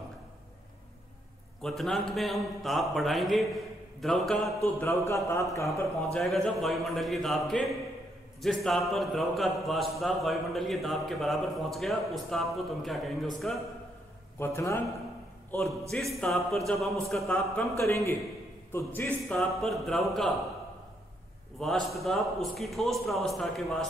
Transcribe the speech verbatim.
क्वथनांक में हम ताप बढ़ाएंगे द्रव का, तो द्रव का ताप कहां पर पहुंच जाएगा, जब वायुमंडलीय दाब के, जिस ताप पर द्रव का वाष्प दाब वायुमंडलीय दाब के बराबर पहुंच गया, उस ताप को तुम क्या कहेंगे, उसका क्वथनांक। और जिस ताप पर जब हम उसका ताप कम करेंगे, तो जिस ताप पर द्रव का वाष्प दाब उसकी ठोस प्रावस्था के वाष्प